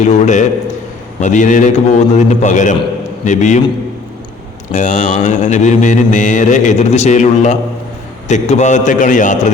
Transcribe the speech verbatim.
ിലൂടെ മദീനയിലേക്ക് പോകുന്നതിന് പകരം നബിയും നബി തിരുമേനി നേരെ എതിർദിശയിലുള്ള തെക്ക് ഭാഗത്തേക്കാണ് യാത്ര